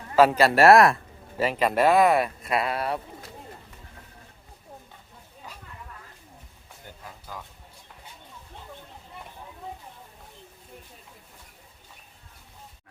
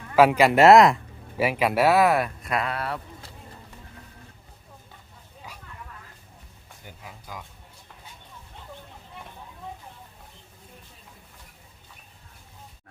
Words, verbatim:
ปันกันเด้อแบ่งกันเด้อครับเดินทางต่อ